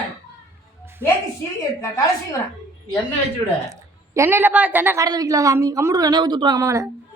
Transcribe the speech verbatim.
ஏத்தி சீக்கிரம் தலை சீக்கிரம் எண்ணெய் வச்சு விட எண்ணெய் இல்லப்பா தென்னை கடையில் விற்கலாம் சாமி கம்ப்யூட்டர் எண்ணெய் ஊற்றி விட்ருவாங்க அம்மாவில்